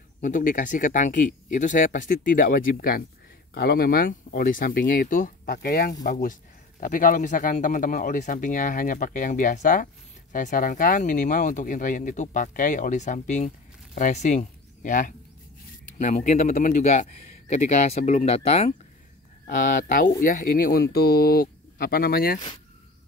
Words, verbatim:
untuk dikasih ke tangki. Itu saya pasti tidak wajibkan. Kalau memang oli sampingnya itu pakai yang bagus. Tapi kalau misalkan teman-teman oli sampingnya hanya pakai yang biasa, saya sarankan minimal untuk Indrayant itu pakai oli samping racing ya. Nah mungkin teman-teman juga ketika sebelum datang uh, tahu ya ini untuk apa namanya